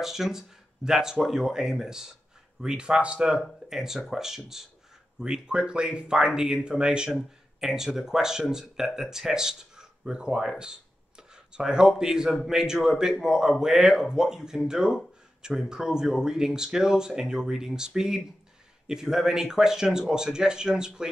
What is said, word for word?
questions. That's what your aim is. Read faster, answer questions. Read quickly, find the information, answer the questions that the test requires. So I hope these have made you a bit more aware of what you can do to improve your reading skills and your reading speed. If you have any questions or suggestions, please